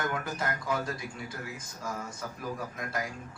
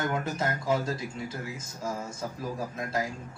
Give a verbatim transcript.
I want to thank all the dignitaries. Uh, सब लोग अपना time